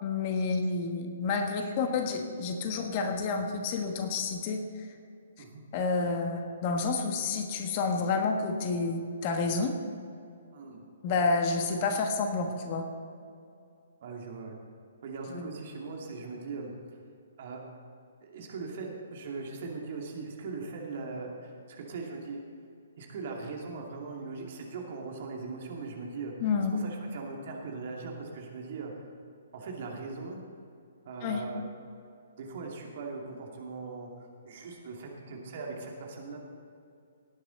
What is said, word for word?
Mais malgré tout, en fait, j'ai j'ai toujours gardé un peu, tu sais, l'authenticité, heu, dans le sens où si tu sens vraiment que tu es tu as raison, bah, je sais pas faire semblant, tu vois? Ah oui, je vois, ouais. Ouais, il y a un truc aussi chez moi, c'est je me dis, hem, ah, est-ce que le fait je j'essaie de me dire aussi, est-ce que le fait de la parce que tu sais, je me dis: «Est-ce que la raison a vraiment une logique?» C'est dur quand on ressent les émotions, mais je me dis, heu c'est pour ça que je Mmh. préfère me taire que de réagir parce que je me dis, heu: «En fait, la raison, heu, Ouais. des fois, elle suit pas le comportement juste, le fait que, tu sais, avec cette personne-là».